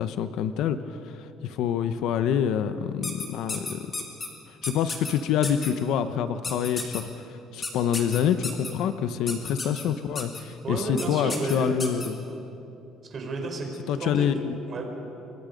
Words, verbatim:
comme telle, il faut, il faut aller... Euh, à, je pense que tu t'y habitues, tu vois, après avoir travaillé sur, sur, pendant des années, tu comprends que c'est une prestation, tu vois. Et ouais, si toi, tu as le... Ce que je voulais dire, c'est que... Si toi, tu as les... Ouais.